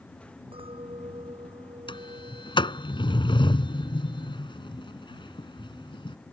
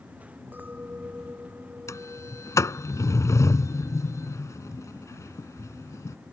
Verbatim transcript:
(no speech)